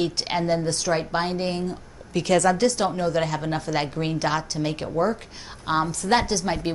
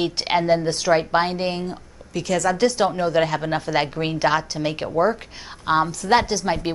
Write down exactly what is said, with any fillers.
and then the stripe binding, because I just don't know that I have enough of that green dot to make it work. Um, so that just might be